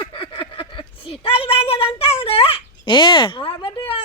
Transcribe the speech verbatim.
તારી બાને તંતર હે હા બધું